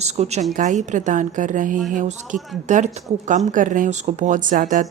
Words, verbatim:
उसको चंगाई प्रदान कर रहे हैं, उसके दर्द को कम कर रहे हैं, उसको बहुत ज़्यादा